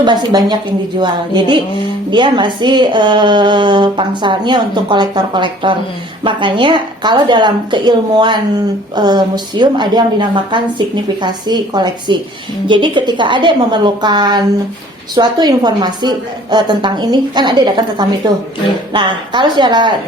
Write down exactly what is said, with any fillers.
masih banyak yang dijual. Yeah. Jadi mm. dia masih uh, pangsalnya untuk kolektor-kolektor. Mm. Makanya kalau dalam keilmuan uh, museum ada yang dinamakan signifikasi koleksi. Mm. Jadi ketika ada yang memerlukan suatu informasi uh, tentang ini, kan ada datang ke kami tuh. Mm. Nah, kalau secara